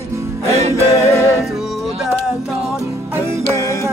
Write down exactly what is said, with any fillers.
Amen. To the Lord. Amen.